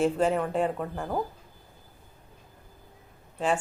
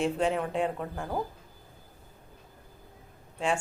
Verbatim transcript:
సేఫ్గానే ఉంటాయి అనుకుంటున్నాను.